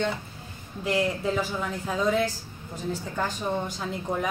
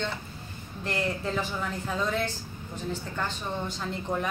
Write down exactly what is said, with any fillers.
De, de los organizadores, pues en este caso San Nicolás.